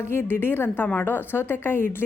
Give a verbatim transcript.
ದಿಢೀರ್ ಅಂತ ಮಾಡೋ ಸೌತೆಕಾಯಿ ಇಡ್ಲಿ